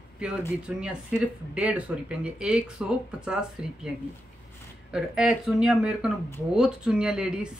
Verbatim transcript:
Pure की चुनिया सिर्फ डेढ़ सौ रुपये की, एक सौ पचास रुपये की। और ए चुनिया मेरे को बहुत चुनिया लेडीज